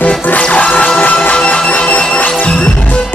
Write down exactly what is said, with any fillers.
(no speech)